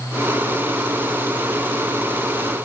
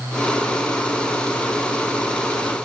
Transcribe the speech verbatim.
(no speech)